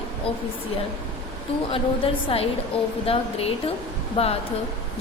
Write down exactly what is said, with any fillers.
official to another side of the Great Bath.